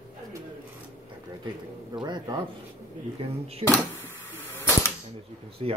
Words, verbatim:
After I take the, the rack off, you can shoot. And as you can see,